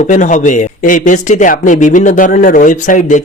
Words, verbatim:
Open হবে। এই পেজটিতে আপনি বিভিন্ন ধরনের ওয়েবসাইট